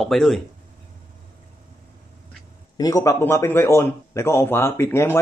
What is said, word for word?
ออกไปเลยทีนี้ก็ปรับลงมาเป็นไกโอนแล้วก็เอาฝาปิดแง้มไว้